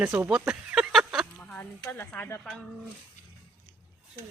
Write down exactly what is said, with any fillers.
Nasubot. Mahalin pa, Lazada pang